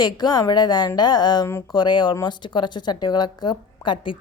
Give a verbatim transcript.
േക്കും അവിടെ വേണ്ട കുറേ ഓൾമോസ്റ്റ് കുറച്ച് ചട്ടികളൊക്കെ കത്തി